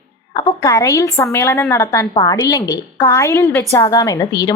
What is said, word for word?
അപ്പോൾ കരയിൽ സമ്മേളനം നടത്താൻ പാടില്ലെങ്കിൽ കായലിൽ വെച്ചാകാമെന്ന് തീരുമാനം.